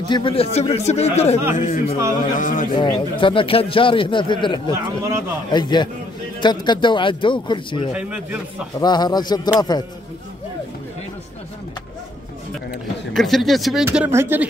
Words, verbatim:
ديما نحسب لك سبعين درهم. انا كان جاري هنا في الرحله. اييه تتقداو عنده وكل شيء. الحيمات ديال الصح. راه راس الضرافات. قلت لي سبعين درهم هدي لك